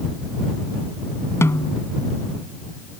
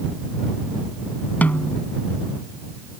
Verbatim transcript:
(no speech)